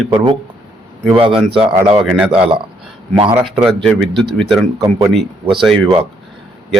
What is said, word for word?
प्रमुख विभागांचा आढावा घेण्यात आला. महाराष्ट्र राज्य विद्युत वितरण कंपनी वसई विभाग